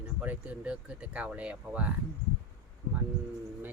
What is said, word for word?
บ่ได้ตื่นดึกคือแต่เก่าแล้วเพราะว่ามันแม่